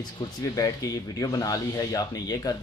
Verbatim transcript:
इस कुर्सी पे बैठ के ये वीडियो बना ली है या आपने ये कर